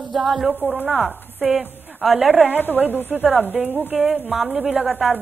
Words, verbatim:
जहां लोग कोरोना से लड़ रहे हैं तो वही दूसरी तरफ डेंगू के मामले भी लगातार